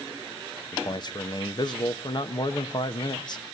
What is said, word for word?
The points remain visible for not more than five minutes.